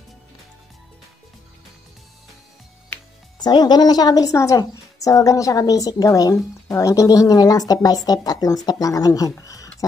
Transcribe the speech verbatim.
So yun, ganun lang siya kabilis mga sir. So ganun siya ka-basic gawin. So intindihin nyo na lang step by step, tatlong step lang naman yan.